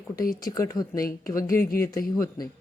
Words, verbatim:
कुठेही चिकट होत नाही किंवा गिळगिळीतही होत नाही.